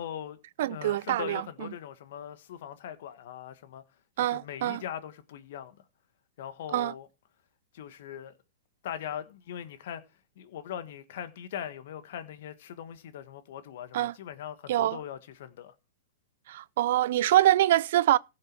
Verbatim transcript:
后顺德大良、呃、顺德有很多这种什么私房菜馆啊、嗯、什么，就是每一家都是不一样的、嗯、然后就是大家因为你看我不知道你看 B 站有没有看那些吃东西的什么博主啊什么、嗯、基本上很多都要去顺德。哦，你说的那个私房